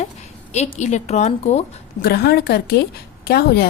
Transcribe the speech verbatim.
एक इलेक्ट्रॉन को ग्रहण करके क्या हो जाए